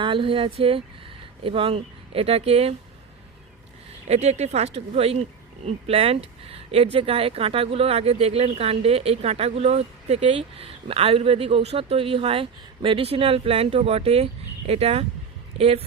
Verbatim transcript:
লাল হয়ে আছে এবং এটাকে এটি একটি ফাস্ট গ্রোয়িং প্ল্যান্ট। এর যে গায়ে কাঁটাগুলো আগে দেখলেন কাণ্ডে, এই কাঁটাগুলো থেকেই আয়ুর্বেদিক ঔষধ তৈরি হয়, মেডিসিনাল প্ল্যান্টও বটে এটা। এর